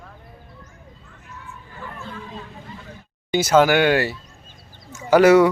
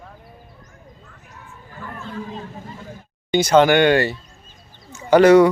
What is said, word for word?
सानै हेलो